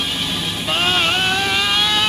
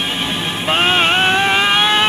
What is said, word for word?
(no speech)